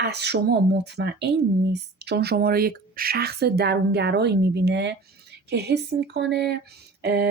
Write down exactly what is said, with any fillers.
از شما مطمئن نیست، چون شما رو یک شخص درونگرایی میبینه که حس میکنه